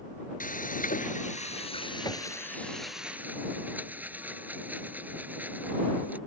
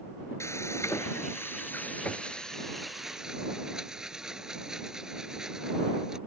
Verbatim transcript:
(no speech)